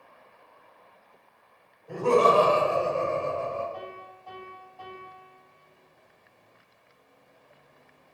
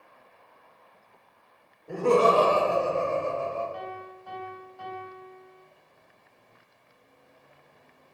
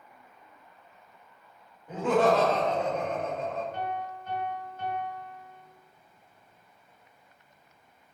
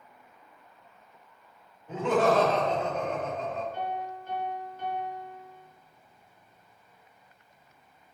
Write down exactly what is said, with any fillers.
(no speech)